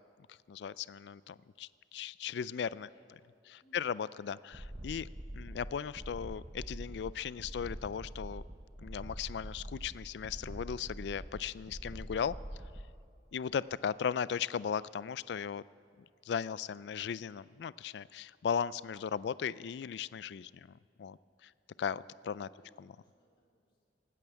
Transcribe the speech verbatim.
как это называется, именно там ч- ч- чрезмерная переработка, да. И м, я понял, что эти деньги вообще не стоили того, что у меня максимально скучный семестр выдался, где я почти ни с кем не гулял. И вот это такая отправная точка была к тому, что я вот занялся именно жизненным, ну, точнее, баланс между работой и личной жизнью. Вот. Такая вот отправная точка была.